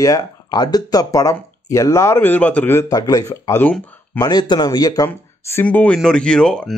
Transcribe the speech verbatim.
அடுத்த படம் எல்லாரும் எதிர்பார்த்துருக்குது தக் லைஃப். அதுவும் மணிரத்னம் இயக்கம், சிம்பு இன்னொரு ஹீரோ,